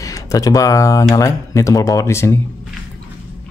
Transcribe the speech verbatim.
Kita coba nyalain. Ini tombol power di sini.